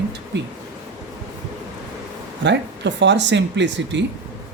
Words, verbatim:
P. Right? So for simplicity,